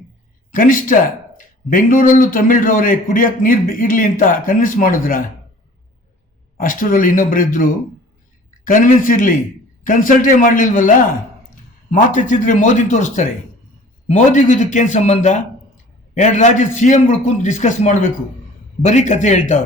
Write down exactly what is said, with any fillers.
ಕನಿಷ್ಠ ಬೆಂಗಳೂರಲ್ಲೂ ತಮಿಳ್ರವರೇ ಕುಡಿಯೋಕ್ಕೆ ನೀರು ಇರಲಿ ಅಂತ ಕನ್ವಿನ್ಸ್ ಮಾಡಿದ್ರ? ಅಷ್ಟರಲ್ಲಿ ಇನ್ನೊಬ್ಬರಿದ್ದರು, ಕನ್ವಿನ್ಸ್ ಇರಲಿ, ಕನ್ಸಲ್ಟೇ ಮಾಡಲಿಲ್ವಲ್ಲ, ಮಾತೆತ್ತಿದ್ರೆ ಮೋದಿ ತೋರಿಸ್ತಾರೆ. ಮೋದಿಗೂ ಇದಕ್ಕೇನು ಸಂಬಂಧ? ಎರಡು ರಾಜ್ಯದ ಸಿ ಎಮ್ಗಳು ಕುಂತು ಡಿಸ್ಕಸ್ ಮಾಡಬೇಕು, ಬರೀ ಕತೆ ಹೇಳ್ತಾವ್ರೆ.